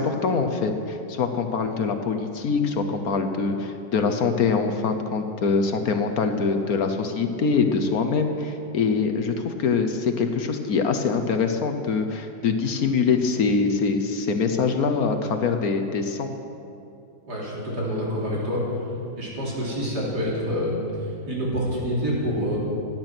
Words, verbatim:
important en fait, soit qu'on parle de la politique, soit qu'on parle de, de la santé, en fin de compte, euh, santé mentale de, de la société et de soi-même. Et je trouve que c'est quelque chose qui est assez intéressant de, de dissimuler ces, ces, ces messages-là à travers des, des sons. Ouais, je suis totalement d'accord avec toi et je pense qu'aussi ça peut être, heu, une opportunité pour, heu